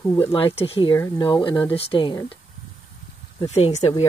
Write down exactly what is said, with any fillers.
who would like to hear, know, and understand the things that we